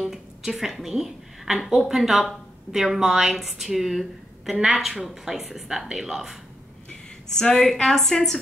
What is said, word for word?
differently and opened up their minds to the natural places that they love. So our sense of